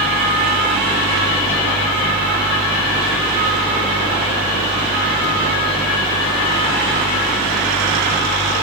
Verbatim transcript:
(no speech)